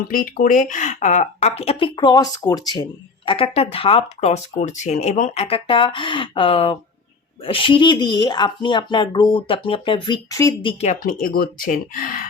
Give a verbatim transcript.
Complete করে আপনি আপনি ক্রস করছেন, এক একটা ধাপ ক্রস করছেন এবং এক একটা সিঁড়ি দিয়ে আপনি আপনার গ্রোথ, আপনি আপনার ভিক্টরির দিকে আপনি এগোচ্ছেন।